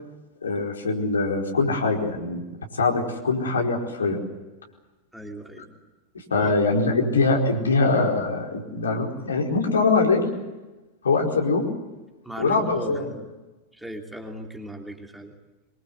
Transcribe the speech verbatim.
آه، في ال- في كل حاجه، يعني هتساعدك في كل حاجه حرفيا. ايوه ايوه. فيعني لا، اديها اديها يعني يعني ممكن تلعب على الرجل، هو انسب يوم. مع والعب الرجل بقى اه، مثلا. انا شايف فعلا ممكن مع الرجل فعلا.